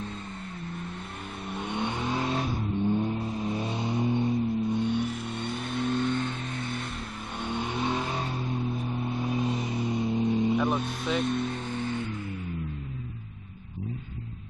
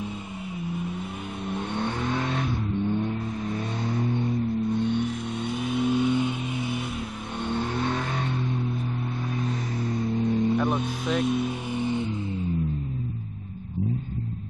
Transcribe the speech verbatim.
That looks sick.